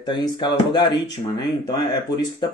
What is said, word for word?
está em escala logarítmica, né? Então é, é por isso que está